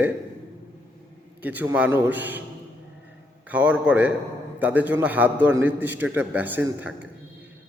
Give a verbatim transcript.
কিছু মানুষ খাওয়ার পরে তাদের জন্য হাত ধোয়ার নির্দিষ্ট একটা বেসিন থাকে,